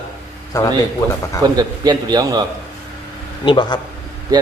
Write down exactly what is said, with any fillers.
สำหรับเลขปูตาปะขาวเพิ่นก็เปลี่ยนตัวเดียวหรอกนี่บ่ครับ